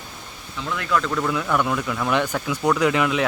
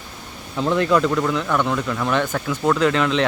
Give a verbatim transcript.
നമ്മളത് ഈ കാട്ടിക്കൂടി ഇവിടുന്ന് നടന്നു കൊടുക്കണം. നമ്മളെ സെക്കൻഡ് സ്പോട്ട് തേടിയാണ്ടല്ലേ